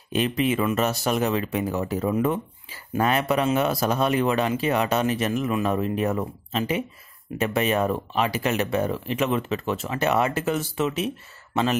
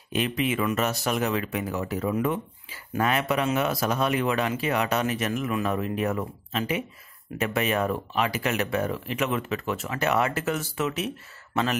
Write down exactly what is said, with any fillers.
AP రెండు రాష్ట్రాలుగా విడిపోయింది కాబట్టి. రెండు, న్యాయపరంగా సలహాలు ఇవ్వడానికి అటార్నీ జనరల్ ఉన్నారు ఇండియాలో. అంటే డెబ్బై ఆరు ఆర్టికల్ డెబ్బై ఆరు ఇట్లా గుర్తుపెట్టుకోవచ్చు. అంటే ఆర్టికల్స్ తోటి మన